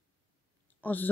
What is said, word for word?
O